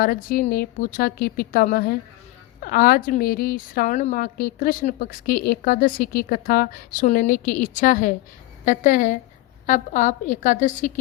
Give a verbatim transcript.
नारद जी ने पूछा कि पितामह, आज मेरी श्रावण माह के कृष्ण पक्ष की एकादशी की कथा सुनने की इच्छा है, अतः अब आप एकादशी की